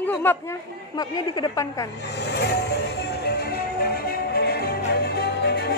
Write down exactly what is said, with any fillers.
Tunggu mapnya, mapnya dikedepankan.